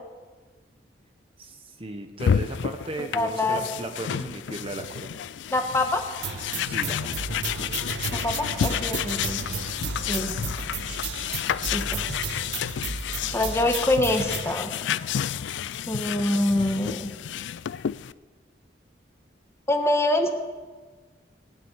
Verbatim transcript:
Sí, pero de esa parte la, la, la podemos omitir, la de la corona. ¿La papa? Sí, la papa. ¿La papa? Ok, sí. Listo. Ahora ya voy con esta. Mm. En medio del